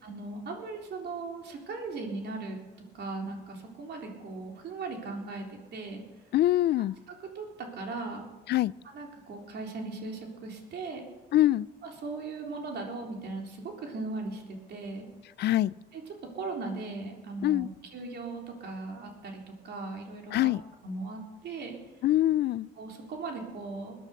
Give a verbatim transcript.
あの、あんまりその、社会人になるとか、なんかそこまでこう、ふんわり考えてて、うま、資ん。格取ったから、はい。ま、なんかこう会社に就職して、うん。ま、そういうものだろうみたいなすごくふんわりしてて、はい。で、ちょっとコロナで、あうん。の、休業とかあったりとか、色々コはい。ロナとかもあって、うーん。こう、そこまでこう